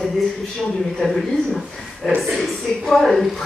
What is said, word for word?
description du métabolisme, c'est quoi les